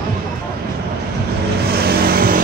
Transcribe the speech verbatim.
(no speech)